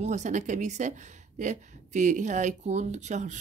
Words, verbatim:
هو سنة كبيسة فيها يكون شهر